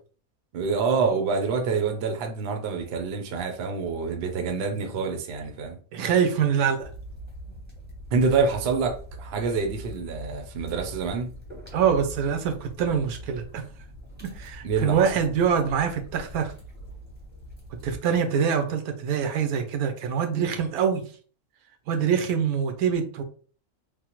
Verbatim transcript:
اه وبقى دلوقتي الواد ده لحد النهارده ما بيكلمش معايا فاهم، وبيتجنبني خالص يعني فاهم. خايف من العلقه. انت طيب حصل لك حاجه زي دي في ال- في المدرسه زمان؟ اه بس للاسف كنت انا المشكله. ايه كان اللي واحد حصل؟ بيقعد معايا في التختة. كنت في تانية ابتدائي أو تالتة ابتدائي حاجة زي كده، كان واد رخم قوي. واد رخم وتبت.